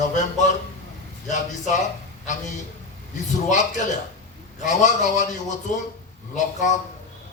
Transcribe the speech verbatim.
November ह्या दिसा आमी ही सुरवात केल्या गांवा गांवांनी वचून लोकांक